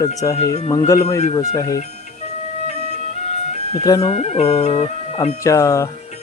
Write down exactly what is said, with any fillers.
आहे, मंगलमय दिवस आहे मित्रांनो. आमच्या